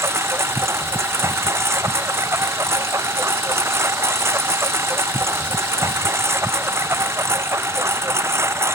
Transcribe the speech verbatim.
(no speech)